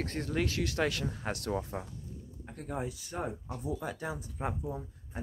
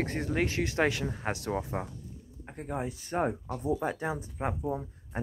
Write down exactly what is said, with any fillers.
Dixie's Lee Shoe Station has to offer. Okay guys, so I've walked back down to the platform and